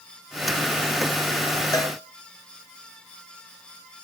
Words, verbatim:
(no speech)